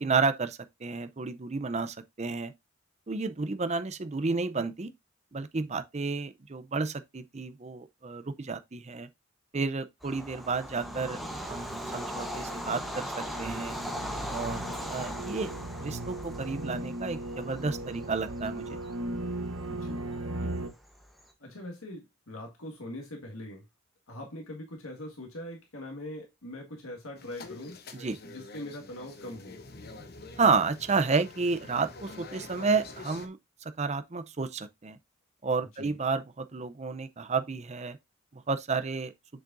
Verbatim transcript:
किनारा कर सकते हैं, थोड़ी दूरी बना सकते हैं। तो ये दूरी बनाने से दूरी नहीं बनती, बल्कि बातें जो बढ़ सकती थी वो अ, रुक जाती हैं। फिर थोड़ी देर बाद जाकर हम समझौते से बात कर सकते हैं और अ, ये रिश्तों को करीब लाने का एक ज़बरदस्त तरीका लगता है मुझे। जी। अच्छा वैसे रात को सोने से पहले आपने कभी कुछ ऐसा सोचा है कि क्या नाम है, मैं कुछ ऐसा ट्राई करूँ जी। जिससे मेरा तनाव कम हो? हाँ, अच्छा है कि रात को सोते समय हम सकारात्मक सोच सकते हैं और कई जी, बार बहुत लोगों ने कहा भी है, बहुत सारे सु